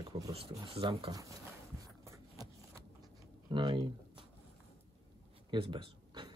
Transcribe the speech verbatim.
po prostu z zamka. No i jest bez.